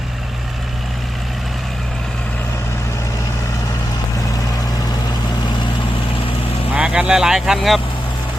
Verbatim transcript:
มากันหลายๆคันครับ